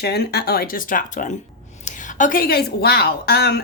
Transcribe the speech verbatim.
Uh-oh, I just dropped one. Okay, guys, wow. Um,